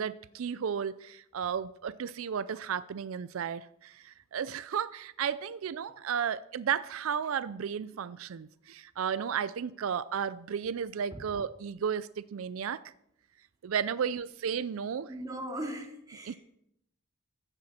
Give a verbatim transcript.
that keyhole uh, to see what is happening inside. So I think, you know, uh, that's how our brain functions. Uh, you know, I think uh, our brain is like a egoistic maniac. Whenever you say no, No.